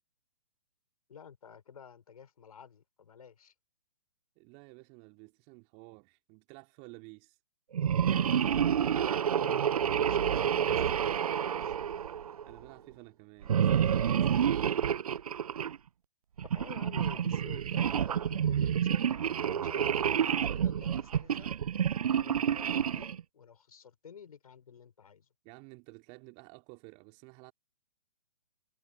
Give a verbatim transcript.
لا انت كده انت جاي في ملعبي فبلاش. لا يا باشا، انا البلاي ستيشن حوار. بتلعب فيه ولا بيس؟ بيس يا باشا، بيس بيس. انا بلعب فيفا انا كمان. اه يا عم بيس ايه ده، انت اسمه ايه ده، مش هتلعب معايا الجولة الجاية سادسة فاهمني، ولو خسرتني ليك عندي اللي انت عايزه. يا عم انت بتلعبني بقى اقوى فرقة، بس انا هلعب